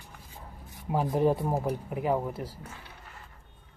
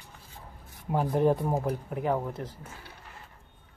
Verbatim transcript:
मैं अंदर जाता मोबाइल पकड़ के आओगे तो